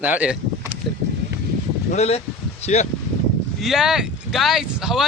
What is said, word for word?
Now it. What is it? Yeah, guys, how are